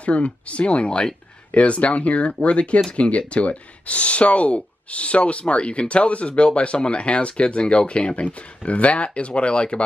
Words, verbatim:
bathroom ceiling light is down here where the kids can get to it. So, so smart. You can tell this is built by someone that has kids and go camping. That is what I like about